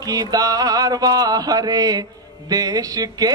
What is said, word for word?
चौकीदार वाह रे देश के